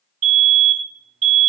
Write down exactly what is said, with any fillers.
(no speech)